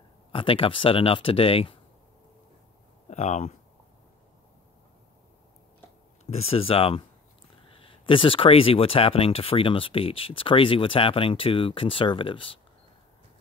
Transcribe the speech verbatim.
I think I've said enough today. Um, this is um, this is crazy what's happening to freedom of speech. It's crazy what's happening to conservatives.